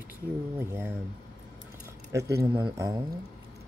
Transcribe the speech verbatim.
Cute, yan. Ito naman ang